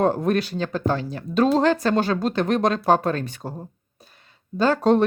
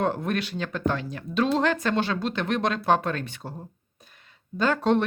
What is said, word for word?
вирішення питання. Друге, це може бути вибори Папи Римського. Да, коли